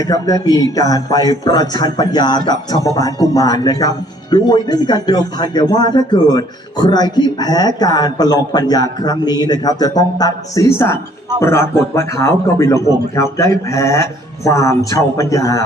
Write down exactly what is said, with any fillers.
นะครับได้มีการไปประชันปัญญากับธรรมบาลกุมารนะครับโดยได้มีการเดิมพันกันว่าถ้าเกิดใครที่แพ้การประลองปัญญาครั้งนี้นะครับจะต้องตัดศีรษะปรากฏว่าเท้ากบิลพรหมครับได้แพ้ความเชาปัญญา